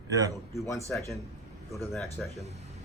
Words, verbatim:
Yeah. You know, do one section, go to the next section,